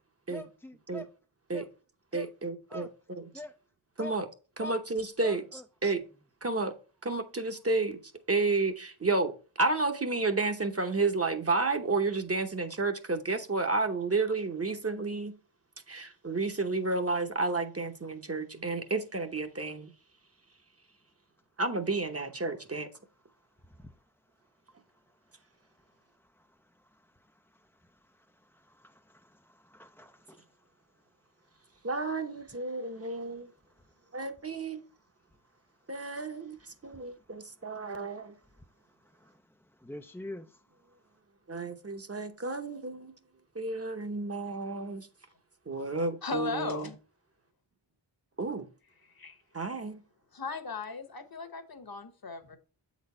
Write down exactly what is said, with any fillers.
Come up, come up to the stage. Hey, come up, come up to the stage. Hey, yo, I don't know if you mean you're dancing from his like vibe or you're just dancing in church. Cause guess what? I literally recently, recently realized I like dancing in church, and it's gonna be a thing. I'm gonna be in that church dancing. Fly you to the moon, let me dance beneath the stars. There she is. Life is like a here in Mars. What up? Hello. Ooh. Hi. Hi guys. I feel like I've been gone forever.